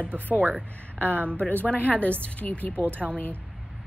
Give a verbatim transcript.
before. Um, but it was when I had those few people tell me